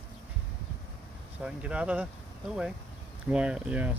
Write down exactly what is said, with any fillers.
So I can get out of the way. Why? Yeah.